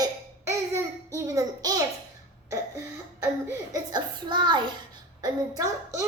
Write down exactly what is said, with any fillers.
It isn't even an ant. Uh, um, it's a fly. And don't